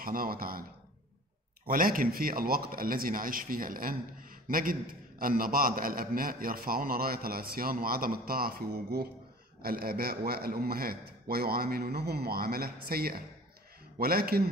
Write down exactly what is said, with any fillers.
سبحانه وتعالى. ولكن في الوقت الذي نعيش فيه الآن نجد أن بعض الأبناء يرفعون راية العصيان وعدم الطاعة في وجوه الآباء والأمهات ويعاملونهم معاملة سيئة. ولكن